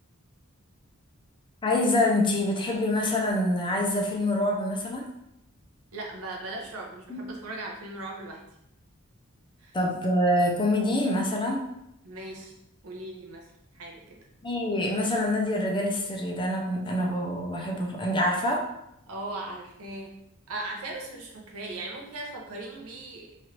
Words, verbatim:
عايزة انتي بتحبي مثلا، عايزة فيلم رعب مثلا؟ لا، ب- بلاش رعب، مش بحب اتفرج على فيلم رعب لوحدي. طب آه، كوميدي مثلا. ماشي، قوليلي مثلا حاجة كده. في مثلا نادي الرجال السري ده، انا انا ب- بحبه، انتي عارفة؟ اه، عارفاه. آه، عارفاه بس مش فاكراه، يعني ممكن كده تفكريني بيه.